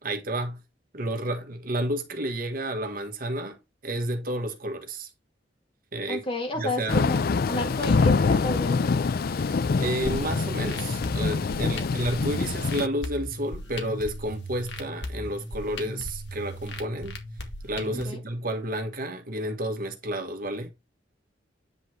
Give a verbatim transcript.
Ahí te va. Los ra- la luz que le llega a la manzana es de todos los colores. Ok, Eh, o ya sea, es sea como un arco iris, algo así. eh, más o menos. eh, El, el arco iris es la luz del sol, pero descompuesta en los colores que la componen. La luz así Ok. tal cual blanca, vienen todos mezclados, ¿vale?